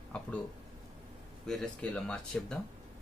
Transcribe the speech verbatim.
అప్పుడు వేరే స్కేల్లో మార్చి చెప్దాం.